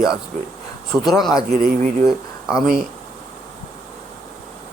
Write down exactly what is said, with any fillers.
আসবে। সুতরাং আজকের এই ভিডিওয়ে আমি